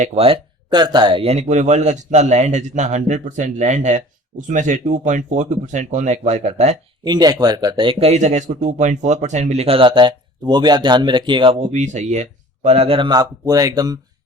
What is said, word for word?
Acquire करता है, यानी पूरे वर्ल्ड का जितना लैंड है, जितना हंड्रेड परसेंट लैंड है, उसमें से two point four two percent कौन एक्वायर करता है? इंडिया एक्वायर करता है। कई जगह इसको टू पॉइंट फोर परसेंट भी लिखा जाता है, तो वो भी आप ध्यान में रखिएगा, वो भी सही है। पर अगर हम आपको पूरा एकदम